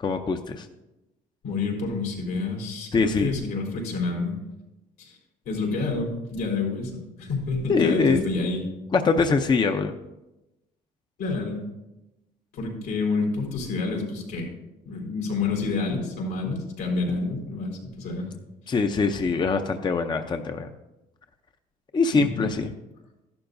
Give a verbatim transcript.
como ajustes. Morir por mis ideas, Sí, creo que sí. seguir reflexionando. Es lo que hago, ya hago eso. Sí, Ya, ya estoy eh, ahí. bastante sencillo, ¿no? Claro, porque morir por tus ideales, pues ¿qué? ¿Son buenos ideales? ¿Son malos? ¿Cambian algo? No hacen, o sea, Sí, sí, sí, es bastante buena, bastante buena. Y simple, sí.